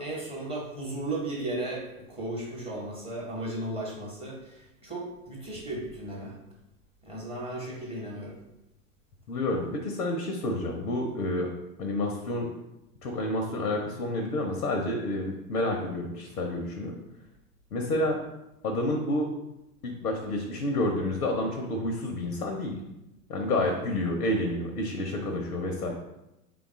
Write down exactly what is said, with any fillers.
en sonunda huzurlu bir yere kavuşmuş olması, amacına ulaşması çok müthiş bir bütünleme. En azından ben o şekilde inanıyorum. Duyuyorum. Peki sana bir şey soracağım. Bu e, animasyon, çok animasyon alakası olmayabilir ama sadece e, merak ediyorum kişisel görüşünü. Mesela adamın bu ilk başta geçmişini gördüğümüzde adam çok da huysuz bir insan değil. Yani gayet gülüyor, eğleniyor, eşiyle şakalaşıyor vesaire.